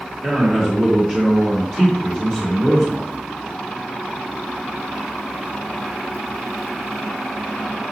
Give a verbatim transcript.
Aaron has a little Joe on the teak business in Rosemont.